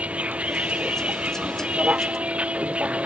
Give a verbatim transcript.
Ora,